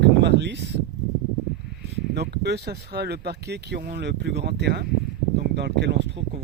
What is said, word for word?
noir lisse. Donc eux, ça sera le parquet qui auront le plus grand terrain, donc dans lequel on se trouve.